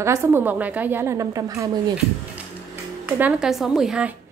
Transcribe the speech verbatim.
Cây số mười một này có giá là năm trăm hai mươi nghìn. Tiếp đến là cây số mười hai.